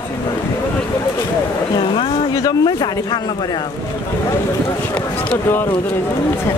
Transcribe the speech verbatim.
यहाँमा यो जम्मै झाडी फाल्नु पर्यो अब यस्तो डर हुँदो रहेछ